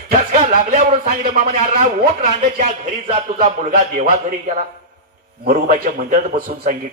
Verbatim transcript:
ठसका लागल्यावर सांगितलं मामाने अरे ओट रांगाच्या घरी जा, तुझा मुलगा देवा घरी गेला. मरुबाईच्या मंदिरात बसून सांगितलं